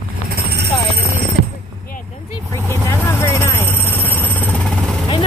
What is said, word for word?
Sorry, I didn't mean to say freaking. Yeah, don't say freaking. That's not very nice.